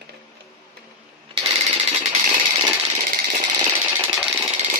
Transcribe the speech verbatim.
(no speech)